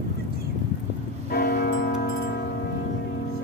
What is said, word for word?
(no speech)